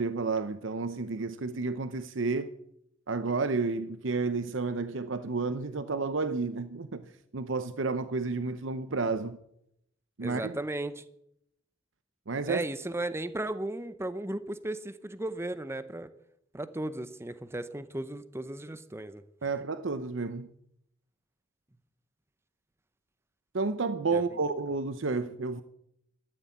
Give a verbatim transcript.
a palavra. Então, assim, tem que, as coisas têm que acontecer agora, e porque a eleição é daqui a quatro anos, então tá logo ali, né? Não posso esperar uma coisa de muito longo prazo. Mas, Exatamente. mas É, é, isso não é nem para algum, para algum grupo específico de governo, né? Para para todos, assim, acontece com todos, todas as gestões, né? é para todos mesmo. Então tá bom, É. ô, ô, Luciano. Eu, eu